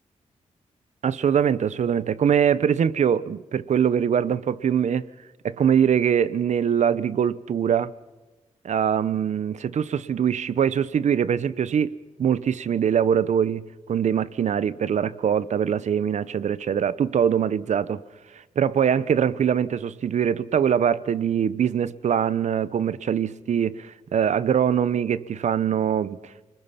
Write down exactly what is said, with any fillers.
Assolutamente, assolutamente. È come per esempio, per quello che riguarda un po' più me, è come dire che nell'agricoltura, ehm, se tu sostituisci, puoi sostituire per esempio sì, moltissimi dei lavoratori con dei macchinari per la raccolta, per la semina, eccetera, eccetera, tutto automatizzato. Però puoi anche tranquillamente sostituire tutta quella parte di business plan, commercialisti, eh, agronomi che ti fanno